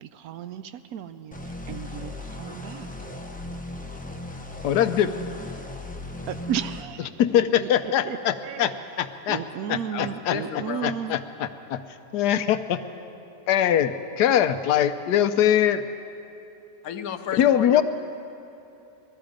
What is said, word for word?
be calling and checking on you, and you'll call back. Oh, that's different. Hey, cuz, like, you know what I'm saying? Are you gonna first? He'll be what?